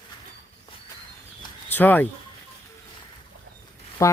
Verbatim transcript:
ছয়